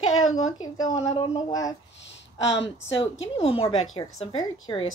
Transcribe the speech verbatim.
Okay, I'm going to keep going. I don't know why. Um, so give me one more back here because I'm very curious